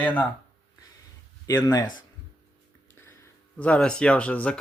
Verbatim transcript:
ен ес. Зараз я вже закрив.